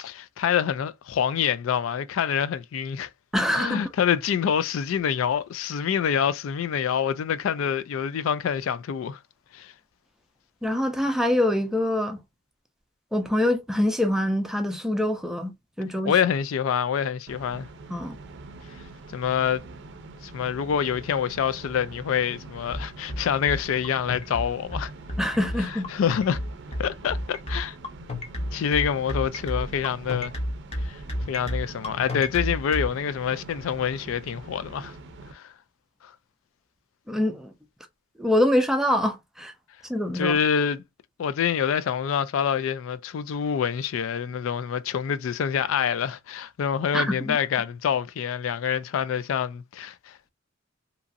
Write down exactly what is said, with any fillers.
拍的很晃眼，你知道吗？就看的人很晕。他的镜头使劲的摇，死命的摇，死命的摇，我真的看着有的地方看着想吐。然后他还有一个，我朋友很喜欢他的苏州河，就周迅。我也很喜欢，我也很喜欢。嗯，怎么什么？如果有一天我消失了，你会怎么像那个谁一样来找我吗？骑着一个摩托车，非常的非常那个什么。哎，对，最近不是有那个什么县城文学挺火的吗？嗯，我都没刷到，是怎么就说？是我最近有在小红书上刷到一些什么出租屋文学那种什么穷的只剩下爱了那种很有年代感的照片，两个人穿的像